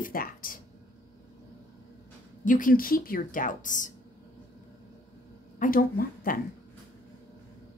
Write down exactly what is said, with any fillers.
that. You can keep your doubts. I don't want them.